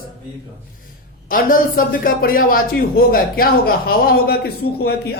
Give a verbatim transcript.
अनल शब्द का पर्यायवाची होगा, क्या होगा, हवा होगा कि सुख होगा कि